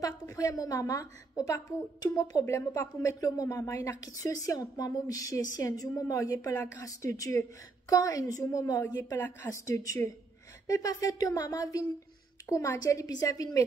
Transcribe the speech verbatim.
pas pour prendre mon maman, mon pas pour tout mon problème, mon pas pour mettre le mon maman, il n'a quitté ceci entre moi, mon michier, si un jour mon marié par la grâce de Dieu. Quand un jour mon marié par la grâce de Dieu. Mais pas fait de maman vin, comment dire, il bizarre vin mettre